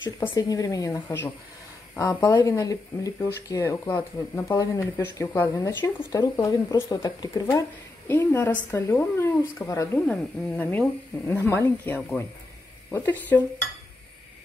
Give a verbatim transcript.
Что-то в последнее время не нахожу. А половина лепешки укладываем, на половину лепешки укладываем начинку, вторую половину просто вот так прикрываем и на раскаленную сковороду на, на, мел, на маленький огонь. Вот и все.